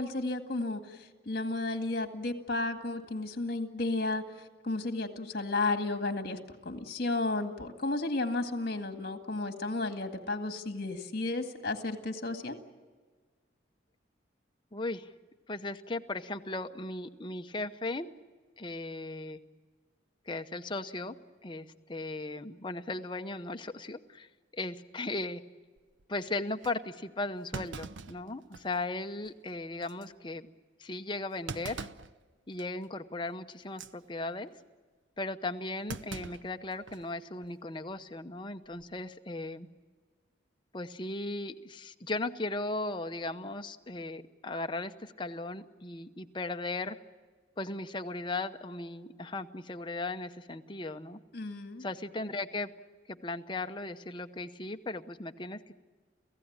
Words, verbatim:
¿Cuál sería como la modalidad de pago? ¿Tienes una idea? ¿Cómo sería tu salario? ¿Ganarías por comisión? Por, ¿cómo sería más o menos, no? Como esta modalidad de pago si decides hacerte socia. Uy, pues es que, por ejemplo, mi, mi jefe, eh, que es el socio, este, bueno, es el dueño, no el socio, este, pues él no participa de un sueldo, ¿no? O sea, él, eh, digamos que sí llega a vender y llega a incorporar muchísimas propiedades, pero también eh, me queda claro que no es su único negocio, ¿no? Entonces, eh, pues sí, s- yo no quiero, digamos, eh, agarrar este escalón y, y perder, pues, mi seguridad o mi, ajá, mi seguridad en ese sentido, ¿no? O Mm, sea, sí tendría que, que plantearlo y decirle, ok, sí, pero pues me tienes que